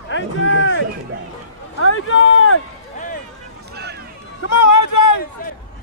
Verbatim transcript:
A J! A J! Come on, A J!